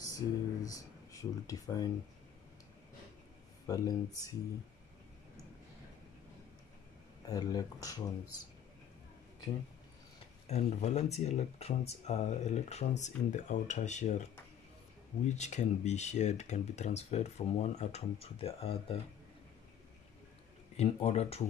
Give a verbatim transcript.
This should define valency electrons. Okay, and valency electrons are electrons in the outer shell which can be shared, can be transferred from one atom to the other in order to